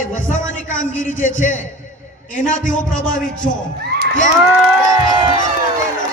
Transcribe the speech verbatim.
વસાવાની કામગીરી જે છે એનાથી હું પ્રભાવિત છું.